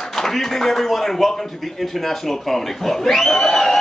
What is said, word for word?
Good evening, everyone, and welcome to the International Comedy Club.